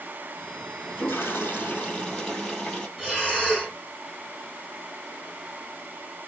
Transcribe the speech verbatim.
(no speech)